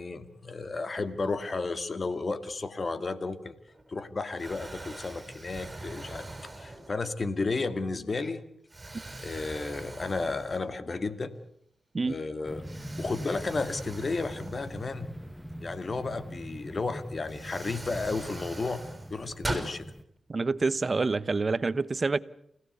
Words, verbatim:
آآ أحب أروح الص لو وقت الصبح لو هاتغدى ممكن تروح بحري بقى تاكل سمك هناك ت مش عارف فأنا إسكندرية بالنسبة لي آآ أنا أنا باحبها جدًا إمم. آآ وخُد بالك أنا إسكندرية باحبها كمان يعني اللي هو بقى بي اللي هو ح يعني حرّيف بقى أوي في الموضوع، يروح إسكندرية في الشتا. أنا كنت لسه هاقول لك خلّي بالك، أنا كنت سايبك